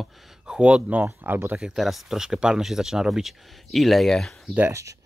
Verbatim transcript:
chłodno, albo tak jak teraz troszkę parno się zaczyna robić i leje deszcz.